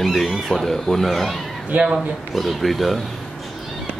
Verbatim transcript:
ending for the owner, for the breeder.